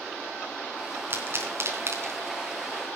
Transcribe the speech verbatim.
(no speech)